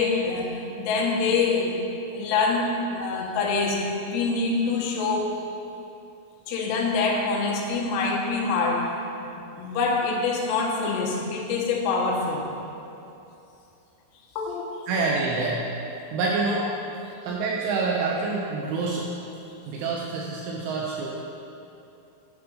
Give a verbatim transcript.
then they learn uh, courage. We need to show children that honesty might be hard, but it is not foolish, it is a powerful. I agree that. But you know, sometimes uh, corruption grows because the systems are slow.